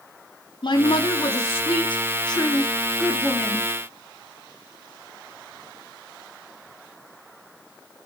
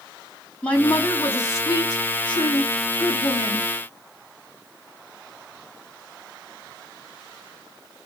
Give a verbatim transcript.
My mother was a sweet, true, good woman.